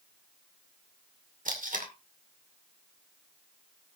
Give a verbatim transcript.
(no speech)